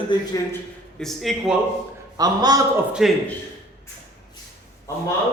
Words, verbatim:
exchange is equal amount of change amount